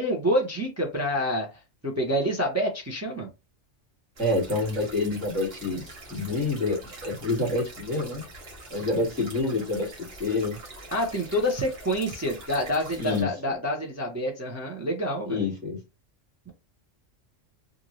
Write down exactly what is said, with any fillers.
Boa dica pra, pra eu pegar Elizabeth, que chama? É, então vai ter Elizabeth segunda, é Elizabeth primeiro, né? Elizabeth segunda, Elizabeth terceira. Ah, tem toda a sequência da, das, da, da, das Elizabeths, aham, legal, velho. Isso, isso.